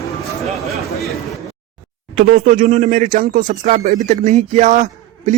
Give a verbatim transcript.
तो दोस्तों जिन्होंने मेरे चैनल को सब्सक्राइब अभी तक नहीं किया